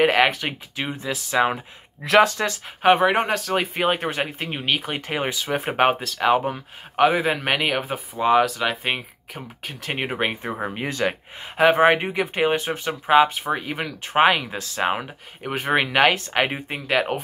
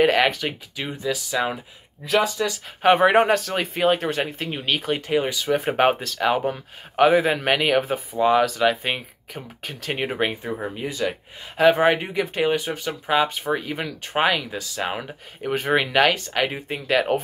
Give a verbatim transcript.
did actually do this sound justice. However, I don't necessarily feel like there was anything uniquely Taylor Swift about this album, other than many of the flaws that I think can continue to ring through her music. However, I do give Taylor Swift some props for even trying this sound. It was very nice. I do think that overall